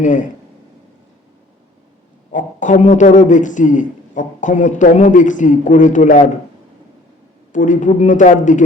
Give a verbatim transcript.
অক্ষমতর ব্যক্তি অক্ষমতম ব্যক্তি করে তোলার পরিপূর্ণতার দিকে